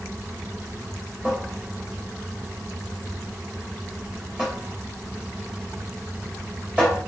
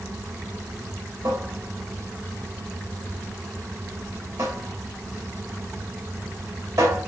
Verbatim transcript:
(no speech)